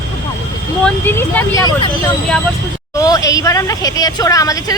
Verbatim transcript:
মন জিনিস না বিয়া বলছো বিয়া বলছো। তো এইবার আমরা খেতে যাচ্ছি, ওরা আমাদের ছেড়ে